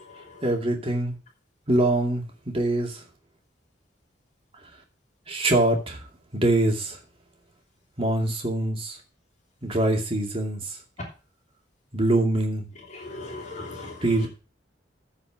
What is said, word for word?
Everything, long days, short days, monsoons, dry seasons, blooming, pe-